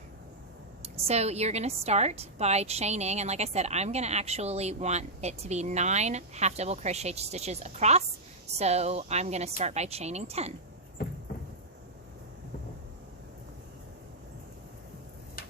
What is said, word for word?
So you're going to start by chaining, and like I said, I'm going to actually want it to be nine half double crochet stitches across, so I'm going to start by chaining ten.